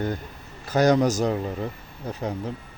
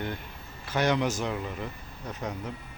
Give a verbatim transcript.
kaya mezarları efendim.